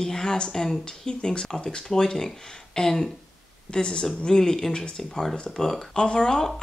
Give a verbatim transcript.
he has and he thinks of exploiting. And this is a really interesting part of the book. Overall,